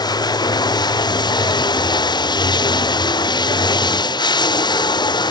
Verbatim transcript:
(no speech)